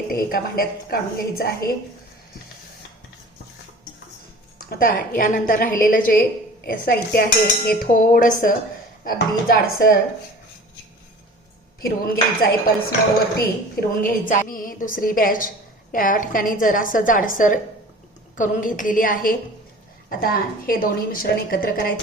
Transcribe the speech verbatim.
ते एका भांड्यात काढून घ्यायचं आहे। आता यानंतर राहिलेलं जे साहित्य आहे हे थोडंसं अगदी जाडसर फिरवून घ्यायचं आहे, पल्स मोडवरती फिरवून घ्यायचं आहे। मी दुसरी बॅच या ठिकाणी जरासं जाडसर करून घेतलेली आहे। आता हे दोन्ही मिश्रण एकत्र करायचं